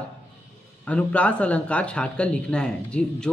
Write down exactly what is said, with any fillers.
अनुप्रास अलंकार छाट कर लिखना है। जो